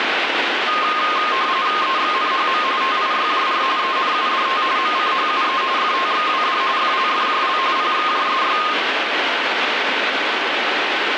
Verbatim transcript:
(no speech)